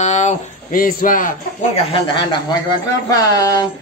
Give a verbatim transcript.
Miswa, mungkin handa-handa, mau ke mana?